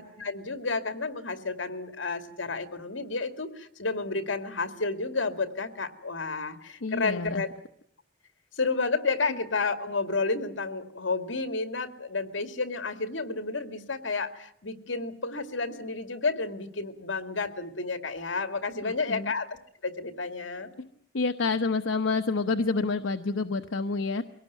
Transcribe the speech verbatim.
Menghasilkan juga karena menghasilkan, eee, secara ekonomi dia itu sudah memberikan hasil juga buat Kakak. Wah, keren Iya. keren. Seru banget ya, Kak, kita ngobrolin tentang hobi, minat, dan passion yang akhirnya bener-bener bisa kayak bikin penghasilan sendiri juga dan bikin bangga tentunya, Kak, ya. Makasih banyak ya, Mhm. Kak, atas cerita-ceritanya. Iya, Kak, sama-sama. Semoga bisa bermanfaat juga buat kamu ya.